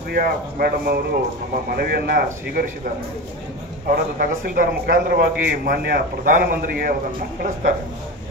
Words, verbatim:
Priya madam ಅವರು ನಮ್ಮ ಮನವಿಯನ್ನು ಸ್ವೀಕರಿಸಿದ್ದಾರೆ. ಅವರದ್ದು ತಹಸೀಲ್ದಾರ್ ಮುಖಾಂತರವಾಗಿ ಮಾನ್ಯ ಪ್ರಧಾನಮಂತ್ರಿಗೆ ಅವರನ್ನು ಕಳಿಸ್ತಾರೆ.